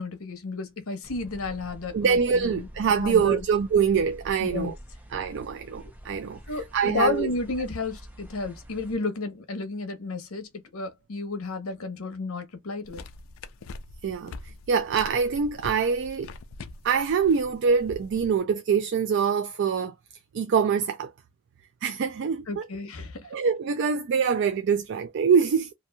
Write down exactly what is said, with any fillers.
notification, because if I see it, then I'll have that Then urge you'll to have the have that. urge of doing it. I know. Yes. I know. I know. I know. So I have without listened. muting, it helps. It helps. Even if you're looking at uh, looking at that message, it uh, you would have that control to not reply to it. Yeah. Yeah. I, I think I I have muted the notifications of uh, e-commerce app Okay. because they are very distracting.